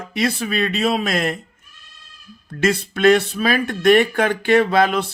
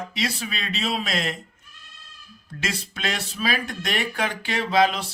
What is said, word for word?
इस वीडियो में डिस्प्लेसमेंट दे करके वेलोसिटी